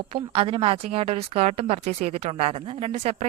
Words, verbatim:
ടോപ്പും അതിന് മാച്ചിങ് ആയിട്ട് ഒരു സ്കേർട്ടും പർച്ചേസ് ചെയ്തിട്ടുണ്ടായിരുന്നു. രണ്ട് സെപ്പറേറ്റ്